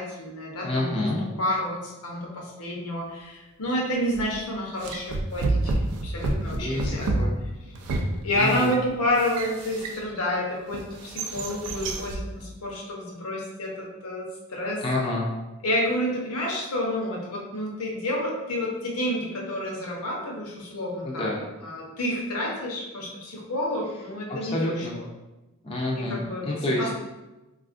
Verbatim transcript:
да, там просто Мгм. упарываться там до последнего. Но это не значит, что она хороший руководитель. Абсолютно вообще Есть нет. такое. И она вот Ну упарывается и страдает, и ходит к психологу, и ходит на спорт, чтобы сбросить этот, э, стресс. Ага. Я говорю: "Ты понимаешь, что, ну, вот вот, ну, ты дела ты вот те деньги, которые зарабатываешь, условно там, Да. а, ты их тратишь, потому что психолог, ну, это Абсолютно. недешево". И как Мгм. бы Ну, то пос есть